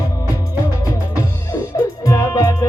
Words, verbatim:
(no speech)